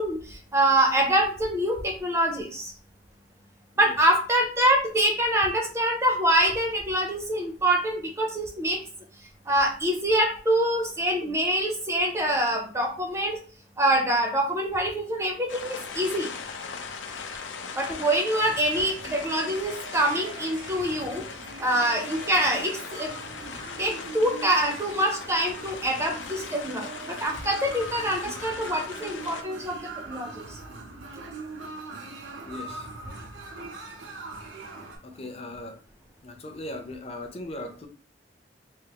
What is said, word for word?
uh, adapt the new technologies. But after that, they can understand the why the technology is important, because it makes uh, easier to send mail, send uh, documents, uh, the document verification. Everything is easy. But when you are any technology is coming into you, uh, you can it's it take too ta- too much time to adapt this technology. But after that, you can understand what is the importance of the technologies. Yes. Okay. Uh, I totally agree. Uh, I think we are to-